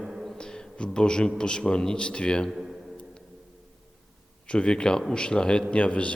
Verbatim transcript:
w Bożym posłannictwie człowieka uszlachetnia, wyzwala